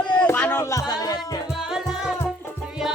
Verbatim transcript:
পানল্লা চালে